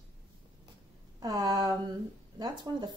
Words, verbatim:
Um, that's one of the